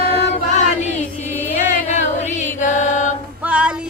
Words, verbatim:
पालिशी ये गौरी ग पाली